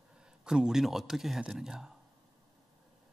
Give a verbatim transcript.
그럼 우리는 어떻게 해야 되느냐?